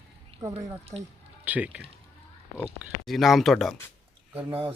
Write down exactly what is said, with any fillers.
Coverage ਰੱਖਤਾ ਜੀ। ਠੀਕ ਹੈ, ਓਕੇ ਜੀ। ਨਾਮ ਤੁਹਾਡਾ? ਕਰਨਾ